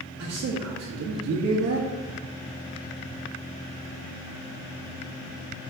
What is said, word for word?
I say, Oxenden, did you hear that?